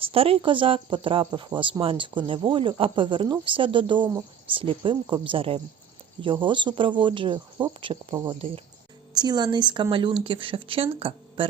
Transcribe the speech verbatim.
Старий козак потрапив у османську неволю, а повернувся додому сліпим кобзарем. Його супроводжує хлопчик-поводир. Ціла низка малюнків Шевченка